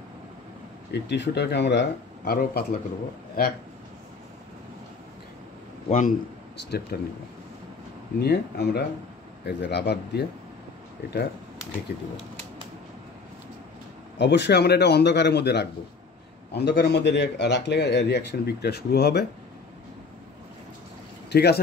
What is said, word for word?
এই টিস্যুটাকে আমরা আরও পাতলা করব, এক ওয়ান স্টেপটা নিব, নিয়ে আমরা এই যে রাবার দিয়ে এটা ঢেকে দেব। অবশ্যই আমরা এটা অন্ধকারের মধ্যে রাখবো, অন্ধকারের মধ্যে রাখলে রিয়াকশন বিক্রিয়া শুরু হবে। ঠিক আছে।